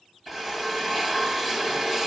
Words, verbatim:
(no speech)